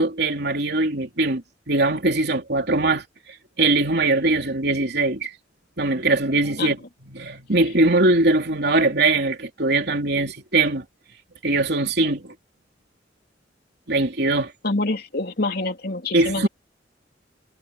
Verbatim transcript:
el marido y mi primo. Digamos que sí son cuatro más. El hijo mayor de ellos son dieciséis. No, mentira, son diecisiete. Mi primo, el de los fundadores, Brian, el que estudia también sistema, ellos son cinco, veintidós. Amor, es- imagínate, Es muchísima gente.